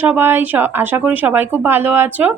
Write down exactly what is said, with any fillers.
সবাই আশা করি সবাই খুব ভালো আছো।